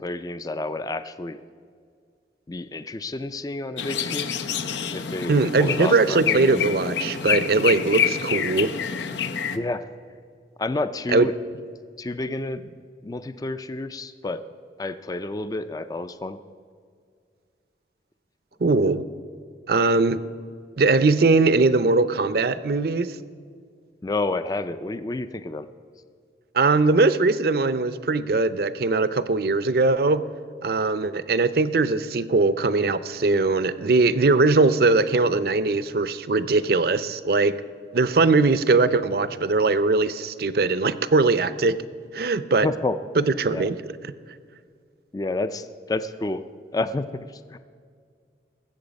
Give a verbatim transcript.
player games that I would actually be interested in seeing on a big screen. Hmm, I've never actually played Overwatch, but it like looks cool. Yeah, I'm not too would... too big into multiplayer shooters, but I played it a little bit and I thought it was fun. Cool. Um, have you seen any of the Mortal Kombat movies? No, I haven't. What do you, what do you think of them? Um, the most recent one was pretty good. That came out a couple years ago. Um, and I think there's a sequel coming out soon. The the originals, though, that came out in the nineties were ridiculous. Like, they're fun movies to go back and watch, but they're, like, really stupid and, like, poorly acted. But oh, but they're charming. Yeah, that's, that's cool.